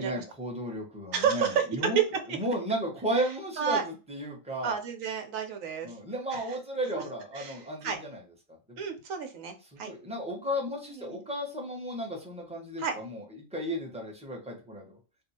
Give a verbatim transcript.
ね、行動力がね、よもうなんか怖いもの知らずっていうか、あ、全然大丈夫です。うん、で、まあ、オーストラリアはほら、あの、安全じゃないですか。でも、うん、そうですね。すごい、はい。なんかおかもしかしてお母様もなんかそんな感じですか？はい。もう一回家出たらしばらく帰ってこないと。